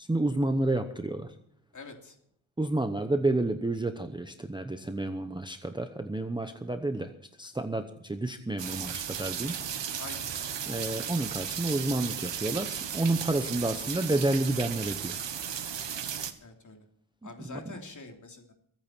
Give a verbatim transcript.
Şimdi uzmanlara yaptırıyorlar. Evet. Uzmanlar da belirli bir ücret alıyor işte neredeyse memur maaşı kadar. Hadi memur maaşı kadar değil de işte standart şey düşük memur maaşı kadar diyeyim. Ee, onun karşısında uzmanlık yapıyorlar. Onun parasını da aslında bedelli gidenler ödüyor. Evet öyle. Abi zaten şey mesela